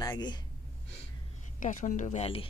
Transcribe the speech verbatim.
लागि काठमाडौँ भ्याली